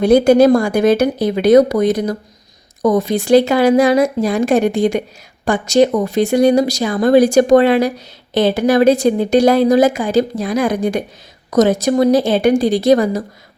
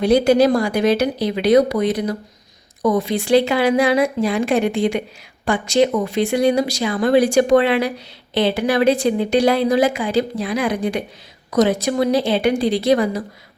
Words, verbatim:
രാവിലെ തന്നെ മാധവേട്ടൻ എവിടെയോ പോയിരുന്നു. ഓഫീസിലേക്കാണെന്നാണ് ഞാൻ കരുതിയത്. പക്ഷേ ഓഫീസിൽ നിന്നും ശ്യാമ വിളിച്ചപ്പോഴാണ് ഏട്ടൻ അവിടെ ചെന്നിട്ടില്ല എന്നുള്ള കാര്യം ഞാൻ അറിഞ്ഞത്. കുറച്ചു മുന്നേ ഏട്ടൻ തിരികെ വന്നു.